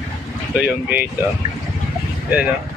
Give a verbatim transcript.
Ito yung gate, oh. Yan, oh.